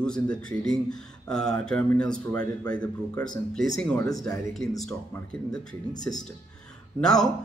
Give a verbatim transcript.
use in the trading uh, terminals provided by the brokers and placing orders directly in the stock market in the trading system. Now